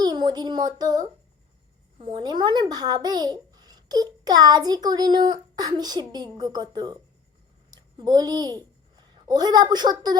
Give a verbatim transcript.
মোদির মতো মনে মনে ভাবে কি কাজই করিনু আমি সে বিজ্ঞ কত। বলি ওহে বাপু সত্য